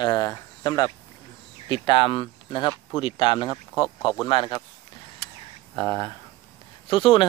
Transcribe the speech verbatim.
เอ่อสำหรับติดตามนะครับผู้ติดตามนะครับขอขอบคุณมากนะครับสู้ๆนะครับ